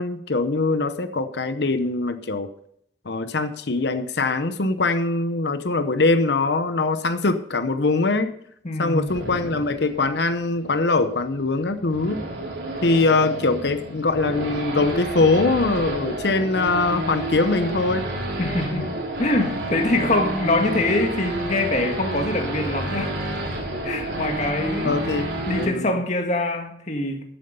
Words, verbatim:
kiểu như nó sẽ có cái đèn mà kiểu ờ, trang trí ánh sáng xung quanh, nói chung là buổi đêm nó nó sáng rực cả một vùng ấy. Ừ. Xong rồi xung quanh là mấy cái quán ăn, quán lẩu, quán nướng các thứ. Thì ờ, kiểu cái gọi là giống cái phố ở trên ờ, Hoàn Kiếm mình thôi. Thế thì không, nói như thế thì nghe vẻ không có gì đặc biệt lắm nhá. Ngoài cái ờ, thì đi trên sông kia ra thì